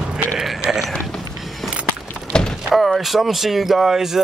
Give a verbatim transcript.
Alright, so I'm gonna see you guys